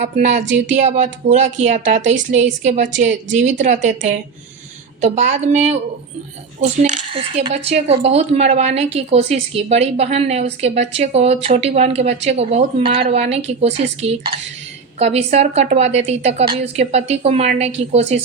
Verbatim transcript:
अपना जीवतिया व्रत पूरा किया था, तो इसलिए इसके बच्चे जीवित रहते थे। तो बाद में उसने उसके बच्चे को बहुत मरवाने की कोशिश की। बड़ी बहन ने उसके बच्चे को, छोटी बहन के बच्चे को बहुत मारवाने की कोशिश की। कभी सर कटवा देती तो कभी उसके पति को मारने की कोशिश